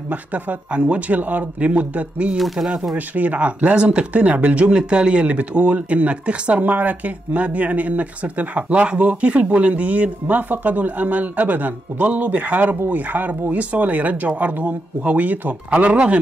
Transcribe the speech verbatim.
ما اختفت عن وجه الأرض لمدة مئة وثلاثة وعشرين عام. لازم تقتنع بالجملة التالية اللي بتقول إنك تخسر معركة ما بيعني إنك خسرت الحرب. لاحظوا كيف البولنديين ما فقدوا الأمل أبدا وظلوا بيحاربوا ويحاربوا ويسعوا ليرجعوا أرضهم وهويتهم على الرغم